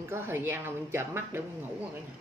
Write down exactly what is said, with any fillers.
có thời gian là mình chợp mắt để mình ngủ rồi.